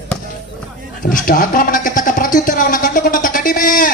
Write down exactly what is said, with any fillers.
ದುಷ್ಟಾಕ್ರಮಣಕ್ಕೆ ತಕ್ಕ ಪ್ರತ್ಯುತ್ತರವನ್ನು ಕಂಡುಕೊಂಡಂತ ಕಡಿಮೆ